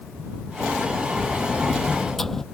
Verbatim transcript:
(no speech)